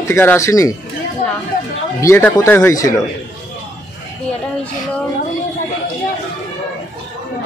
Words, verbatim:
থেকে আর আসেনি? বিয়েটা কোথায় হয়েছিল? বিয়েটা হয়েছিল